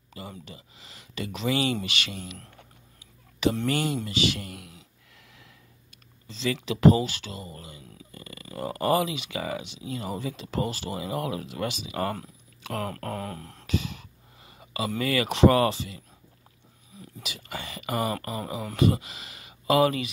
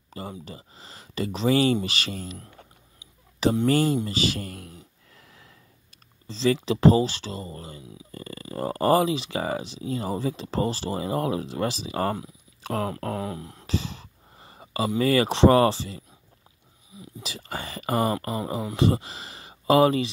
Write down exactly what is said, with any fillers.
um, the, the Green Machine, the Mean Machine, Victor Postal, and, and uh, all these guys, you know, Victor Postal and all of the rest of the, um, um, um, Amir Crawford, um, um, um, all these